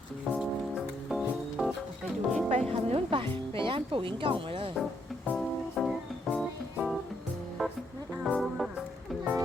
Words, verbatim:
ไปดูนี่ไปทำนู้นไปไปย่านปลูกยิงก่องไว้เลย